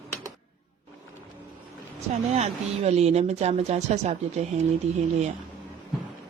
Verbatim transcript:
ဆန်ထဲကအသီးရွက်လေးနဲ့မကြမကြချက်စားပြတဲ့ဟင်းလေးဒီဟင်းလေးอ่ะ